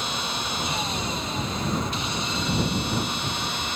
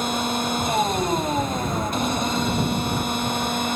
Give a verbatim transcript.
(no speech)